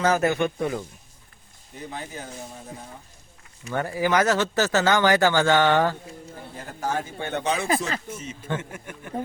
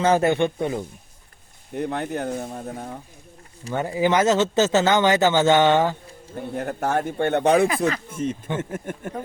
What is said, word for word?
नाव त्या शोधतो लोक हे माहिती आहे माझं नाव मला हे माझा शोधत असतं नाव माहित आहे माझा आधी पहिला बाळूक शोधती